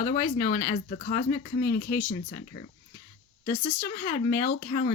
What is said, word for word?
otherwise known as the Cosmic Communication Center. The system had mail calendars